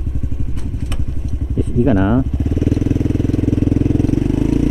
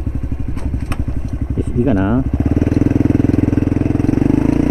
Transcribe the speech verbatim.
よし、いいかな。